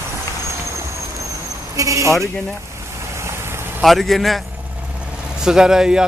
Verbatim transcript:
Arı gene arı gene sigarayı yak